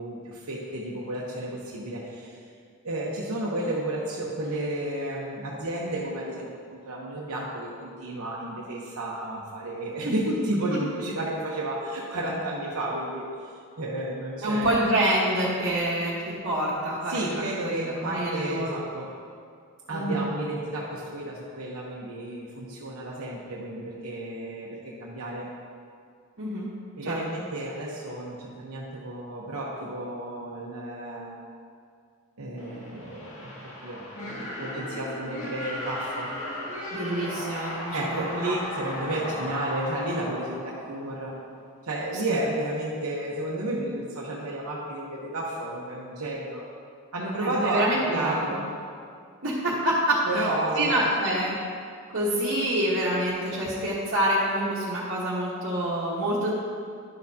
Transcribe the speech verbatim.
più fette di popolazione possibile. Ehm, ci sono quelle popolazio quelle, mhmm, aziende come ad esempio appunto la Mulino Bianco che continua indefessa a fare il tipo di pubblicità che faceva quarant anni fa, quindi, ehm, non È un po' il c'è brand che che porta a fare Sì, queste credo cose, che ormai è comunque loro. esatto, abbia Mh-mh. un'identità costruita su quella, quindi funziona da sempre, quindi perché perché cambiare? Mh-mh. Mi viene in Certo. mente adesso non c'entra niente co però tipo il ehm, oddio, l l'agenzia funebre Taff. Bellissima, non Ecco, sapevo. lì secondo me è geniale, cioè lì lavori sul black humor. Cioè lì è Sì. veramente secondo me il social media marketing dei Taff è un genio. Hanno È v provato è a veramente bravo. copiarlo Sì, no, però cioè così veramente, cioè scherzare comunque su una cosa molto molto